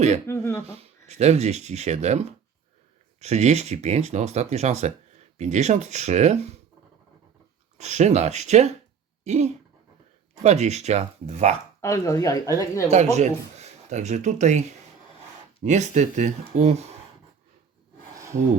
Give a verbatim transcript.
No. czterdzieści siedem, trzydzieści pięć, no ostatnie szanse. pięćdziesiąt trzy, trzynaście i dwadzieścia dwa. Oj, oj, oj, ale ile także, także tutaj niestety u, u